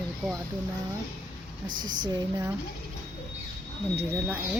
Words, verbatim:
ko aduna ngasi se na mandira lae